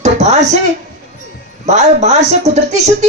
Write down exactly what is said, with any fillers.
तो बाहर से बाहर बाहर से कुदरती शुद्धि